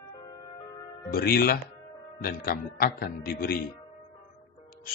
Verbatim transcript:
Berilah, dan kamu akan diberi.